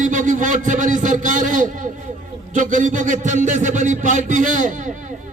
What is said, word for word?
गरीबों की वोट से बनी सरकार है, जो गरीबों के चंदे से बनी पार्टी है।